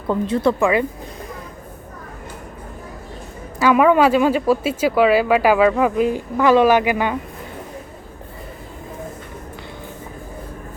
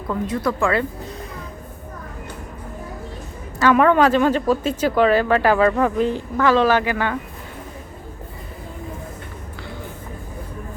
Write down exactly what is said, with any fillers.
কম জুতো পরে। আমারও মাঝে মাঝে পরতে ইচ্ছে করে, বাট আবার ভাবি ভালো লাগে না।